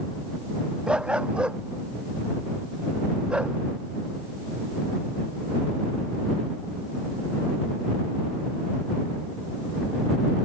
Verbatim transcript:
(no speech)